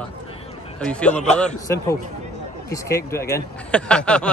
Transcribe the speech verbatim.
How you feeling, brother? Simple. Piece of cake, do it again.